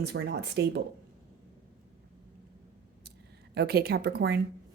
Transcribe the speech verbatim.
things were not stable. Okay, Capricorn,